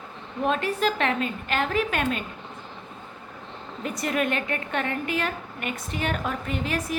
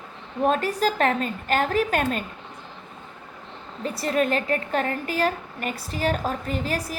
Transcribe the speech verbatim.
What is the payment? Every payment which is related current year, next year or previous year